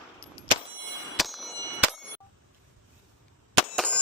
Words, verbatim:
(no speech)